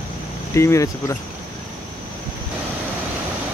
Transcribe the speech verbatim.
Team ही रहছে পুরা।